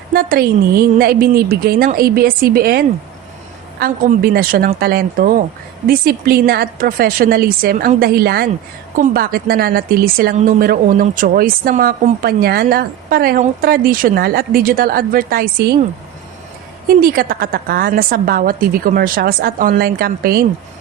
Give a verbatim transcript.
na training na ibinibigay ng A B S C B N. Ang kombinasyon ng talento, disiplina at professionalism ang dahilan kung bakit nananatili silang numero unong choice ng mga kumpanya na parehong traditional at digital advertising. Hindi katakataka na sa bawat T V commercials at online campaign,